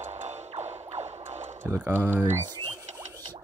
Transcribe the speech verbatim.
You're like, uh,